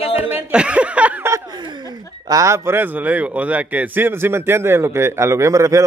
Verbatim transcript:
hacer mente. Ah, por eso le digo. O sea que sí, sí me entiende a lo que, a lo que yo me refiero.